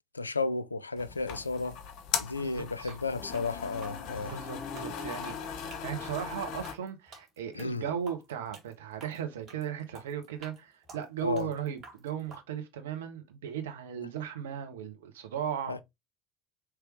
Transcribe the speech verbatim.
تشوق وحاجة فيها إثارة، دي باحبها بصراحة يعني بصراحة أصلا آه، الجو بتاع بتاع رحلة زي كده، رحلة سفاري وكده، لا جو آه، رهيب، جو مختلف تماما، بعيد عن الزحمة وال- والصداع.